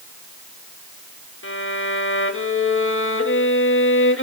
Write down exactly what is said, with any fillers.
(no speech)